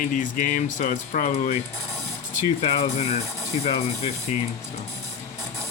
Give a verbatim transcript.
nineties game, so it's probably two thousand or two thousand fifteen. So.